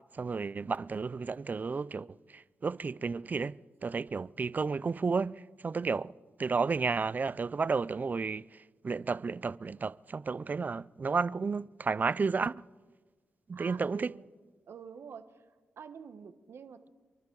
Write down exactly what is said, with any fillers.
xong rồi bạn tớ hướng dẫn tớ, kiểu, ướp thịt với nướng thịt ấy. Tớ thấy, kiểu, kỳ công với công phu ấy. Xong tớ, kiểu, từ đó về nhà thế là tớ cứ bắt đầu tớ ngồi luyện tập, luyện tập, luyện tập. Xong tớ cũng thấy là nấu ăn cũng thoải mái, thư giãn. Tự nhiên tớ À, cũng thích. ừ đúng rồi. À, nhưng mà nhưng mà